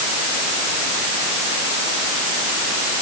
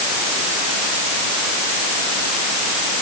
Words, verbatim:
(no speech)